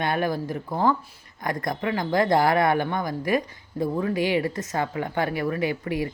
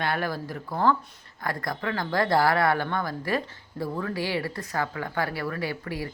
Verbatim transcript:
மேலே வந்திருக்கோம். அதுக்கப்புறம் நம்ம தாராளமாக வந்து இந்த உருண்டையை எடுத்து சாப்பிட்லாம். பாருங்கள் உருண்டை எப்படி இருக்குது.